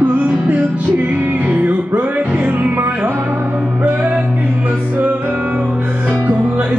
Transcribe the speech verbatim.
Without you, you're breaking my heart, breaking my soul.